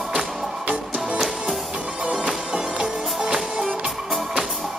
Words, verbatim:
(no speech)